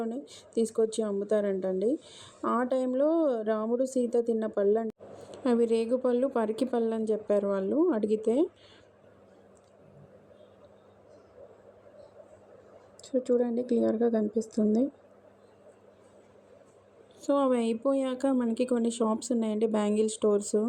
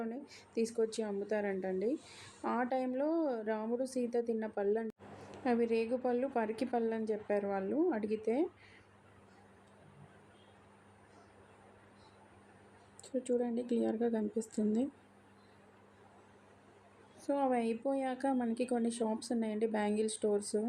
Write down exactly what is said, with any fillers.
తీసుకొచ్చి అమ్ముతారంటండి. ఆ టైంలో రాముడు సీత తిన్న పళ్ళు అవి రేగు పళ్ళు, పరికి పళ్ళు అని చెప్పారు వాళ్ళు అడిగితే. సో చూడండి క్లియర్గా కనిపిస్తుంది. సో అవి అయిపోయాక మనకి కొన్ని షాప్స్ ఉన్నాయండి, బ్యాంగిల్ స్టోర్స్.